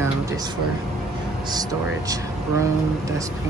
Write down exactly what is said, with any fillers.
Um, just for storage room. That's